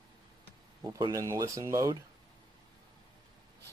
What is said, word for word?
We'll put it in listen mode.